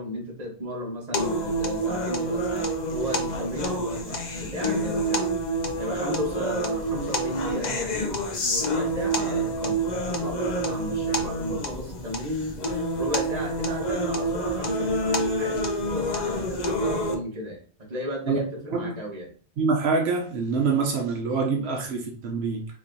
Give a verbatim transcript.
ان انت تتمرن مثلا ساعتين وزن بتعمل كده يبقى عنده خمسة وأربعين دقيقة هتلاقي بقى الدنيا بتفرق معاك قوي يعني. اهم حاجه ان انا مثلا اللي هو اجيب اخري في التمرين